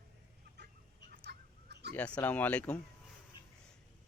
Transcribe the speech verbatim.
আসসালামু আলাইকুম।